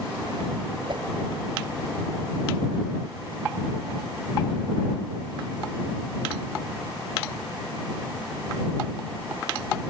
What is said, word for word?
(no speech)